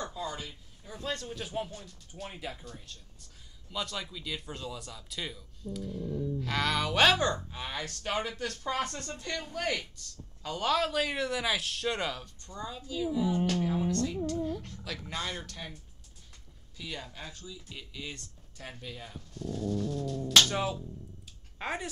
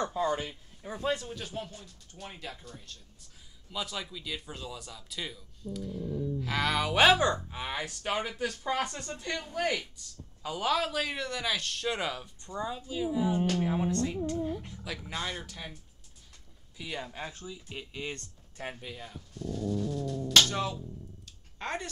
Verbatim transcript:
party and replace it with just one point twenty decorations, much like we did for Zolazop two. Mm. However, I started this process a bit late. A lot later than I should have. Probably around, maybe, I want to say, like nine or ten p m Actually, it is ten p m So, I just